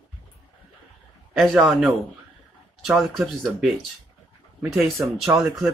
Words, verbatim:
As y'all know, Charlie Clips is a bitch. Let me tell you something. Charlie Clips